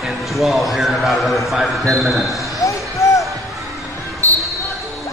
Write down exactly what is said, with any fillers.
and twelve here in about another five to ten minutes.